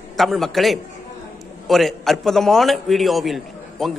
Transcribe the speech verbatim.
தமிழ் மக்களே, ஒரு அற்புதமான வீடியோவில் உங்க